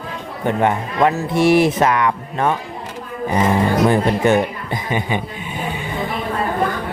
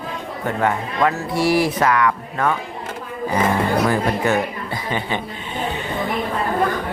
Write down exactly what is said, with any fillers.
เพิ่นว่าวันที่สามเนาะอ่ามื้อเพิ่นเกิด